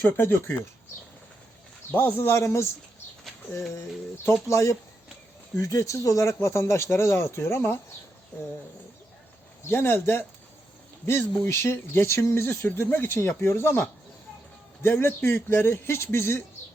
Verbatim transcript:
çöpe döküyor. Bazılarımız e, toplayıp ücretsiz olarak vatandaşlara dağıtıyor ama e, genelde biz bu işi geçimimizi sürdürmek için yapıyoruz ama devlet büyükleri hiç bizi